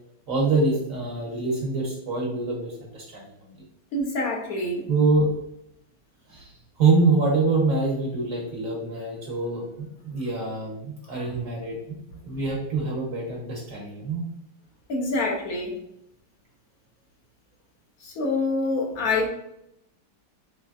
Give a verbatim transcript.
all the re- uh, relation gets spoiled because of misunderstanding only. Exactly. So whom whatever marriage we do, like love marriage or the um, arranged marriage, we have to have a better understanding, you know. Exactly. So I